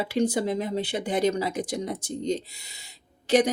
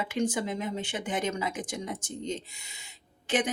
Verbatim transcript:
कठिन समय में हमेशा धैर्य बना के चलना चाहिए। कहते हैं